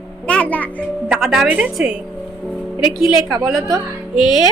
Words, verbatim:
দাদা দাদা বেড়েছে। এটা কি লেখা বলো তো? এ